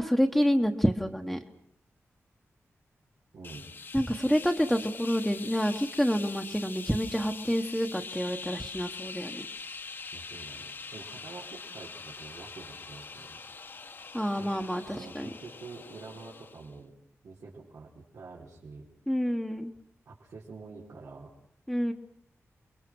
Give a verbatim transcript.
それきりになっちゃいそうだね。うん、なんかそれ立てたところで、じゃあ、キクナの街がめちゃめちゃ発展するかって言われたらしなそうだよね。ああ、まあまあ、確かに。結局、裏側とかも、店とかいっぱいあるし、うん。アクセスもいいから、うん。